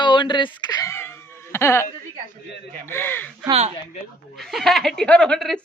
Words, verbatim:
own risk. हाँ, at your own risk.